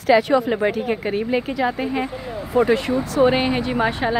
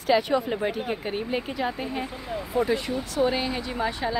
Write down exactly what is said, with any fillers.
Statue of liberty के करीब लेके जाते हैं। फ़ोटोशूट्स हो रहे हैं जी माशाल्लाह।